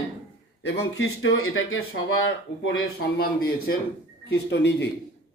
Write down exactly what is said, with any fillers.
এবং খ্রিস্ট এটাকে সবার উপরে সম্মান দিয়েছেন, খ্রিস্ট নিজেই।